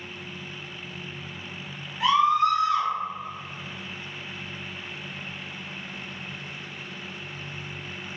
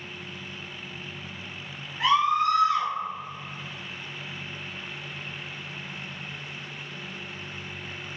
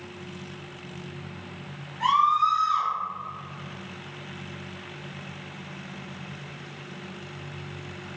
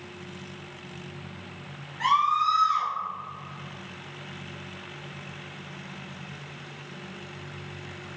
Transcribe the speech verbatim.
(no speech)